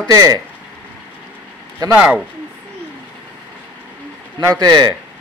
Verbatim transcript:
tê cái nào nào tê